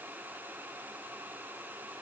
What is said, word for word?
(no speech)